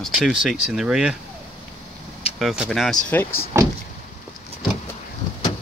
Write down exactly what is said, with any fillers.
There's two seats in the rear, both have an ISOFIX.